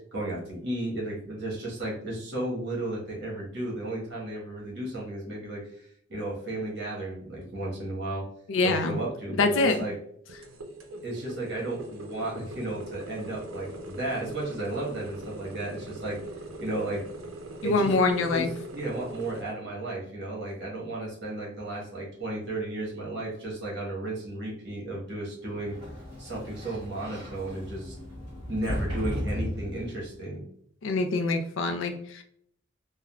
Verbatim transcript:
going out to eat, and, like, there's just, like there's so little that they ever do. The only time they ever really do something is maybe, like, you know, a family gathering, like, once in a while they'll Yeah, show up to, but that's it's just it. like it's just like I don't want, you know, to end up like that. As much as I love them and stuff like that, it's just like, you know, like, You it's want just more in your it's life. yeah, I want more out of my life, you know? Like, I don't wanna spend, like, the last, like, twenty, thirty years of my life just, like, on a rinse and repeat of just doing something so monotone and just never doing anything interesting. Anything, like, fun, like